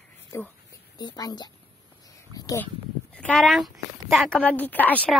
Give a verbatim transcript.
Tuh, dipanjang. Oke, sekarang kita akan bagi ke Ashraf.